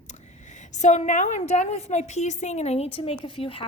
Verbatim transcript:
So now I'm done with my piecing and I need to make a few